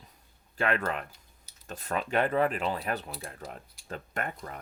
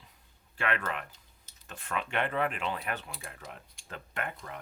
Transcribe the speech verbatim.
guide rod. The front guide rod, it only has one guide rod. The back rod